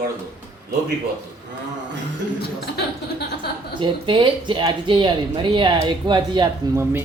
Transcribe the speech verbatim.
చెప్తే అది చేయాలి మరి ఎక్కువ అది చేస్తుంది మమ్మీ.